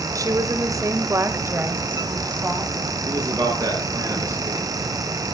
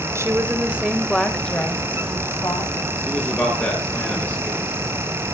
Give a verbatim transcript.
She was in the same black dress with soft. It was about that plan of escape.